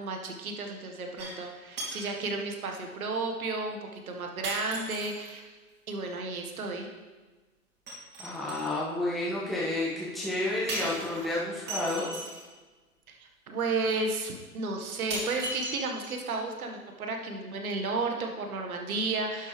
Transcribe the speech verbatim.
más chiquitos, entonces de pronto si ya quiero mi espacio propio, un poquito más grande, y bueno, ahí estoy. Ah, bueno, qué, qué chévere. ¿Y a otro le has buscado? Pues no sé, pues es que digamos que estaba buscando por aquí mismo en el norte, por Normandía,